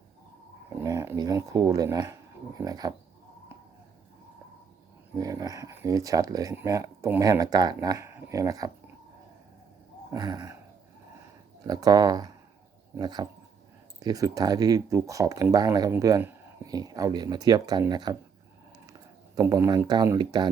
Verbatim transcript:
เห็นไหมฮะมีทั้งคู่เลยนะนี่นะครับนี่นะอันนี้ชัดเลยเห็นไหมตรงแม่นอากาศนะนี่นะครับอ่าแล้วก็นะครับที่สุดท้ายที่ดูขอบกันบ้างนะครับเพื่อนๆนี่เอาเหรียญมาเทียบกันนะครับตรงประมาณเก้านาฬิกา